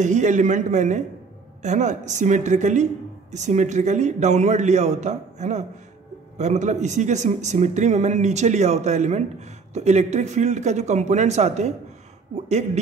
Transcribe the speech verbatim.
यही एलिमेंट मैंने है ना सिमेट्रिकली सिमेट्रिकली डाउनवर्ड लिया होता है ना, अगर मतलब इसी के सिमेट्री में मैंने नीचे लिया होता है एलिमेंट, तो इलेक्ट्रिक फील्ड का जो कंपोनेंट्स आते हैं वो एक